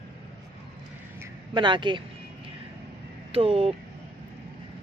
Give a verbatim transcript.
बना के। तो